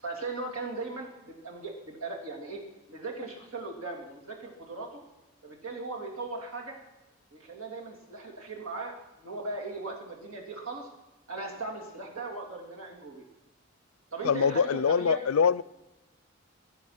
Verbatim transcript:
فهتلاقي ان هو كان دايما بيبقى بيبقى يعني ايه مذاكر الشخصيه اللي قدامه ومذاكر قدراته، فبالتالي هو بيطور حاجه ويخليها دايما السلاح الاخير معاه ان هو بقى ايه وقت ما الدنيا دي خالص انا هستعمل السلاح ده واقدر ان انا انجو بيه. طب الموضوع اللي هو اللي هو